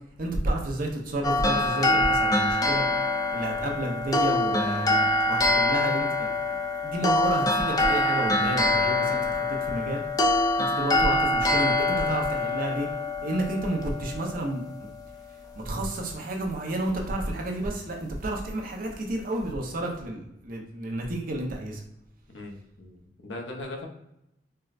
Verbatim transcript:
انت بتعرف ازاي تتصرف، بتعرف ازاي تبحث عن المشكله اللي هتقابلك دي و- وهتحلها. انت دي مهاره هتفيدك في اي حاجه قدام. يعني مثلا انت اتحطيت في مجال، انت دلوقتي وقعت في مشكله انت انت هتعرف تحلها. ليه؟ لانك انت ما كنتش مثلا متخصص في حاجه معينه وانت بتعرف الحاجه دي بس، لا انت بتعرف تعمل حاجات كتير قوي بتوصلك لل... لل- للنتيجه اللي انت عايزها. مم. ده ده هدفك؟